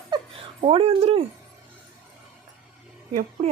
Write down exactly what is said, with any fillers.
ஓடி வந்துரு. எப்படி